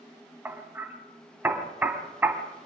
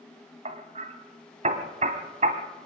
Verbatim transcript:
(no speech)